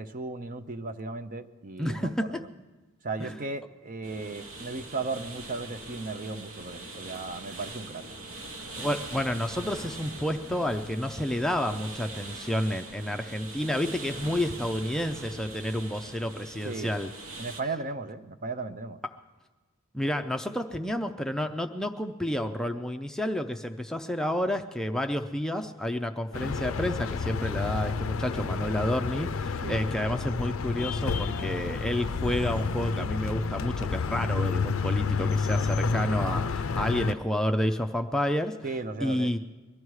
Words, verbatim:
es un inútil, básicamente. Y, bueno, o sea, yo es que eh, me he visto a Dorn muchas veces y me río mucho con esto. Ya me parece un crack. Bueno, bueno, nosotros es un puesto al que no se le daba mucha atención en, en Argentina. Viste que es muy estadounidense eso de tener un vocero presidencial. Sí. En España tenemos, ¿eh? En España también tenemos. Ah. Mira, nosotros teníamos, pero no, no, no cumplía un rol muy inicial. Lo que se empezó a hacer ahora es que varios días hay una conferencia de prensa que siempre la da este muchacho, Manuel Adorni, eh, que además es muy curioso porque él juega un juego que a mí me gusta mucho, que es raro ver un político que sea cercano a, a alguien, el jugador de Age of Empires. Sí, no sé, y, no sé.